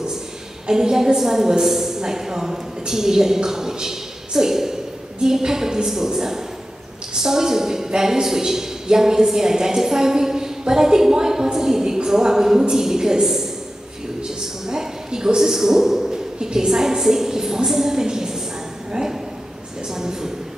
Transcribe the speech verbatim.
And the youngest one was like um, a teenager in college. So the impact of these books are stories with values which young readers can identify with, but I think more importantly, they grow up with Muti because if you just go back, he goes to school, he plays hide and seek, he falls in love and he has a son, right? So that's wonderful.